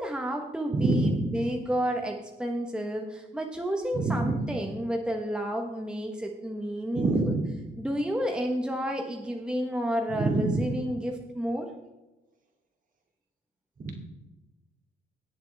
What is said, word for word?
Have to be big or expensive, but choosing something with a love makes it meaningful. Do you enjoy giving or uh, receiving gift more?